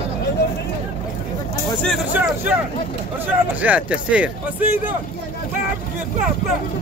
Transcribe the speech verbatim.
وسيد ارجع ارجع ارجع ارجع التسير وسيدة طلع بكبير طلع طلع